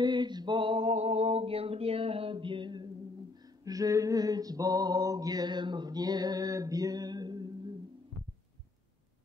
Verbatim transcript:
Żyć z Bogiem w niebie, żyć z Bogiem w niebie.